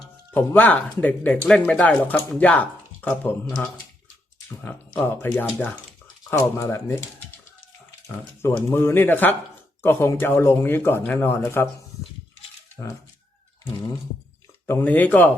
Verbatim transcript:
ผมว่าเด็กๆ เ, เล่นไม่ได้หรอกครับมันยากครับผมนะฮะก็พยายามจะเข้ามาแบบนี้ส่วนมือนี่นะครับก็คงจะเอาลงนี้ก่อนแน่นอนนะครับตรงนี้ก็